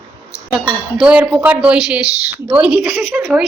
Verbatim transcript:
দেখো দইয়ের পোকার দই শেষ, দই দিতে দই